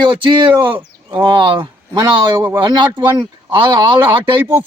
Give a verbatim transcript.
వచ్చి మన one not one ఆ టైపు